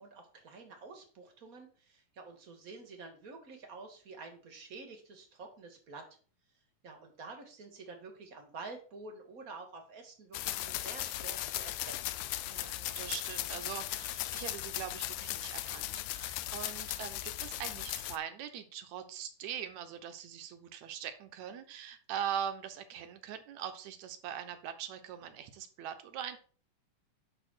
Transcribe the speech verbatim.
Und auch kleine Ausbuchtungen. Ja, und so sehen sie dann wirklich aus wie ein beschädigtes, trockenes Blatt. Ja, und dadurch sind sie dann wirklich am Waldboden oder auch auf Ästen wirklich nur sehr schwer zu erkennen. Mhm, das stimmt. Also, ich hätte sie, glaube ich, wirklich nicht erkannt. Und, ähm, gibt es eigentlich Feinde, die trotzdem also, dass sie sich so gut verstecken können, ähm, das erkennen könnten, ob sich das bei einer Blattschrecke um ein echtes Blatt oder ein